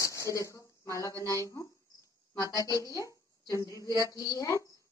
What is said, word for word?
ये देखो माला बनाई हूँ माता के लिए, चुनरी भी रख ली है